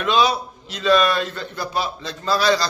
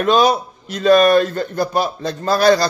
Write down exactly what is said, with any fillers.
Alors, il, euh, il, va, il va pas. La Gemara, elle raconte.